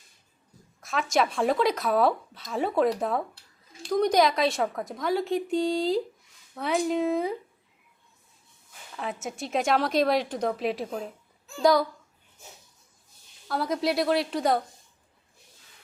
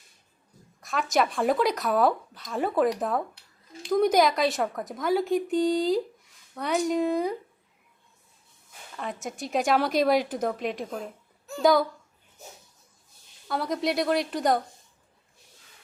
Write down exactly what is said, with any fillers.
খাচ্ছা, ভালো করে খাওয়াও, ভালো করে দাও। তুমি তো একাই সব খাচ্ছ। ভালো খেতে, ভালো। আচ্ছা ঠিক আছে, আমাকে এবার একটু দাও, প্লেটে করে দাও, আমাকে প্লেটে করে একটু দাও।